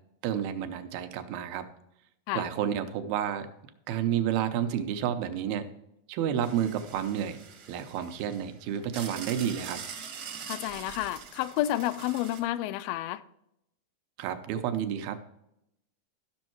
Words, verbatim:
เติมแรงบันดาลใจกลับมาครับหลายคค่ะนเนี่ยพบว่าการมีเวลาทำสิ่งที่ชอบแบบนี้เนี่ยช่วยรับมือกับความเหนื่อยและความเครียดในชีวิตประจำวันได้ดีเลยครับเข้าใจแล้วค่ะขอบคุณสำหรับข้อมูลมากๆเลยนะคะครับด้วยความยินดีครับ